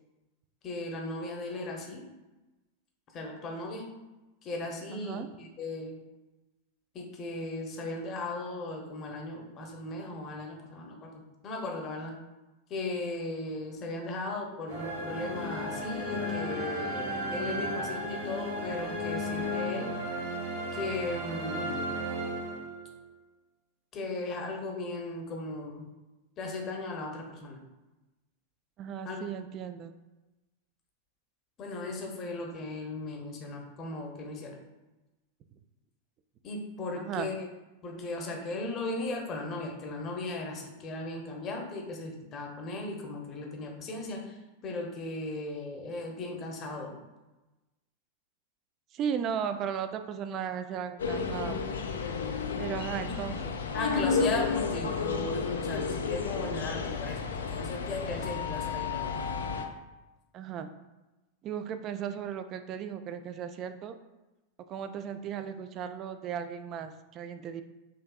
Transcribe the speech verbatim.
que la novia de él era así, o sea, la actual novia, que era así, Ajá. eh, y que se habían dejado como el año, hace un mes o al año pasado, no me acuerdo, no me acuerdo la verdad, que se habían dejado por unos problemas así, que él es bien paciente y todo, pero que siente él que, mm, que es algo bien como le hace daño a la otra persona. Ajá, sí, Al- entiendo. bueno, eso fue lo que él me mencionó, como que no hiciera. ¿Y por Ajá. qué? Porque, o sea, que él lo vivía con la novia, que la novia era así, que era bien cambiante y que se desquitaba con él y como que él le tenía paciencia, pero que es bien cansado. Sí, no, para la otra persona debe ser algo cansada, pues. Pero ajá, entonces. Ah, que lo hacía porque, por, o sea, se quería como vulnerable por eso, porque él sentía que él siempre iba a estar ahí, la verdad. Ajá. ¿Y vos qué pensás sobre lo que él te dijo? ¿Crees que sea cierto? ¿O cómo te sentís al escucharlo de alguien más, que alguien te diga?